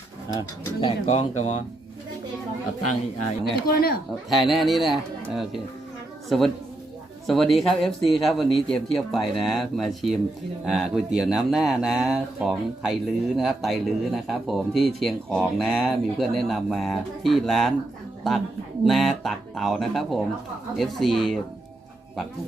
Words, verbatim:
ฮะแช่กล้องกันมั้งเอาตั้งอ่าอย่างไงถ่ายแน่นี้นะโอเคสวัสดีสวัสดีครับ เอฟ ซี ครับวันนี้เจมเที่ยวไปนะมาชิมอ่าก๋วยเตี๋ยวน้ำหน้านะของไทยลื้อนะครับไตลื้อนะครับผมที่เชียงของนะมีเพื่อนแนะนำมาที่ร้านตักนาตักเต่านะครับผม เอฟ ซี ปัก